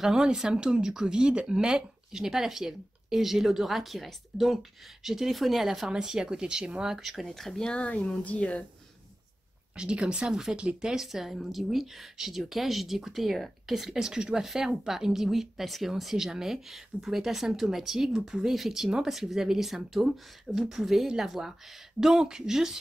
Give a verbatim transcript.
vraiment les symptômes du Covid, mais je n'ai pas la fièvre. Et j'ai l'odorat qui reste. Donc, j'ai téléphoné à la pharmacie à côté de chez moi, que je connais très bien. Ils m'ont dit, euh, je dis comme ça, vous faites les tests? Ils m'ont dit oui. J'ai dit ok. J'ai dit écoutez, euh, est-ce que je dois faire ou pas? Ils me disent oui, parce qu'on ne sait jamais. Vous pouvez être asymptomatique, vous pouvez effectivement, parce que vous avez les symptômes, vous pouvez l'avoir. Donc, je